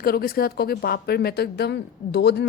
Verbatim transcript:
करोगे इसके साथ, कहोगे बाप रे मैं तो एकदम दो दिन